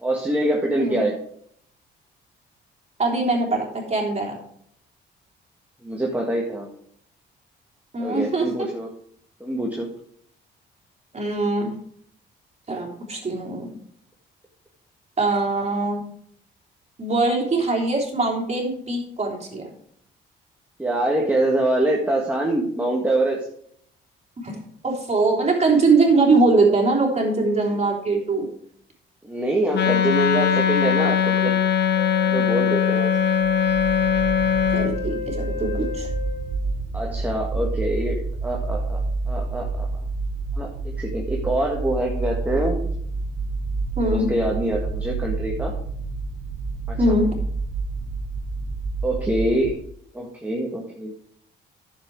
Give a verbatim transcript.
Australia capital क्या है? अभी मैंने पढ़ा था, कैनबेरा। मुझे पता ही था। ओके, तुम पूछो तुम पूछो हम्म, चलो पूछती हूँ। वर्ल्ड की हाईएस्ट माउंटेन पीक कौन सी है? यार ये कैसा सवाल है, इतना आसान। Mount Everest. ओफो, मतलब कंचनजंगा भी बोल देते हैं ना लोग, कंचनजंगा के टू। नहीं, हम कंचनजंगा सेकंड है ना, तो मतलब तो बोल देते हैं। चल ठीक है, चलो तू पूछ। अच्छा ओके, ये आ, आ, आ, आ, आ, आ, आ, एक सेकंड, एक और वो है, क्या कहते हैं तो उसका हम्म याद नहीं आ रहा मुझे, कंट्री का। अच्छा हम्म ओके ओके ओके